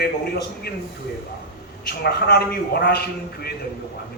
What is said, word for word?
우리가 섬기는 교회가 정말 하나님이 원하시는 교회되려고 하면